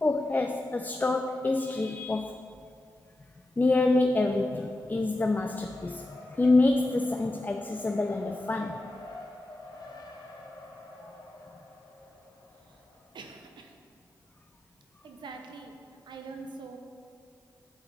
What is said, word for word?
Oh, yes, a short history of nearly everything is the masterpiece. He makes the science accessible and fun. Exactly. I learned so